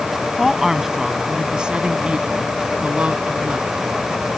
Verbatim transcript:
Paul Armstrong led the seven people below of level.